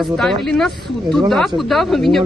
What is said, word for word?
Ставили на суд, туда, куда вы меня